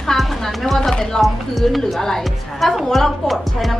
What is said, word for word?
ค่าทั้งนั้นไม่ว่าจะเป็นรองพื้นหรืออะไรถ้าสมมติว่าเรากดใช้น้ำ